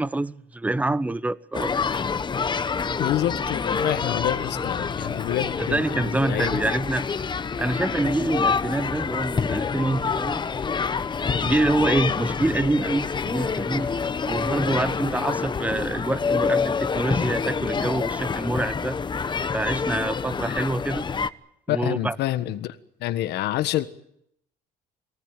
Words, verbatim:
احنا خلاص مش بقينا عمو دلوقتي بالظبط كده رايح مدارس يعني صدقني كان زمن حلو يعني احنا انا شايف ان جيل الالفينات ده اللي هو الالفين الجيل اللي هو ايه مش جيل قديم قوي وبرضه عارف انت عصر في الوقت اللي قبل التكنولوجيا تاكل الجو بالشكل المرعب ده فعشنا فتره حلوه كده فاهم وبعد فاهم الد- يعني عاش